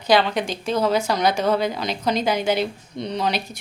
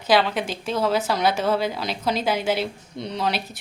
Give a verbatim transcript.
আমাকে দেখতেও হবে, সামলাতেও হবে, অনেকক্ষণই দাঁড়িয়ে দাঁড়িয়ে অনেক কিছু